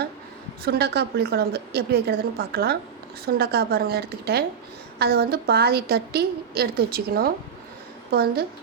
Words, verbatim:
சுண்டக்காய் புளிக்குழம்பு எப்படி வைக்கிறதுன்னு பார்க்கலாம். சுண்டக்காய் பாருங்கள் எடுத்துக்கிட்டேன். அதை வந்து பாதி தட்டி எடுத்து வச்சுக்கணும். இப்போ வந்து